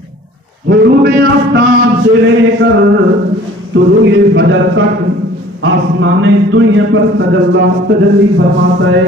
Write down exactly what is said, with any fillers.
गुरूबे आफ्ताब से लेकर तुरुए फजर तक आसमाने दुनिया पर तजल्ला तजल्ली फरमाता है।